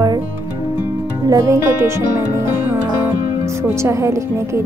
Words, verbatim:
और loving quotation मैंने यहाँ सोचा है लिखने के